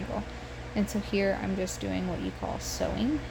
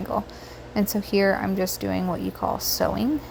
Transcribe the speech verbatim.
And so here I'm just doing what you call sewing.